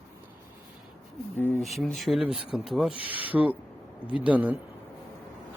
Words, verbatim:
Şimdi şöyle bir sıkıntı var. Şu vidanın